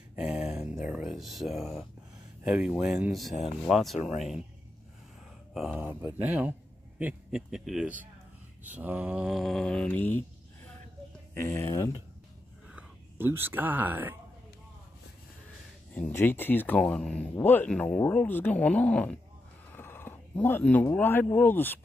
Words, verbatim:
and there was uh, heavy winds and lots of rain. Uh, but now it is sunny and blue sky. And J T's going, what in the world is going on? What in the wide world is